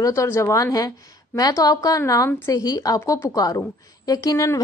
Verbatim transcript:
और जवान है, मैं तो आपका नाम से ही आपको पुकारूं। यकीनन